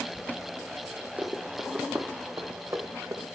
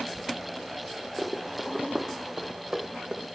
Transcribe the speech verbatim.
(no speech)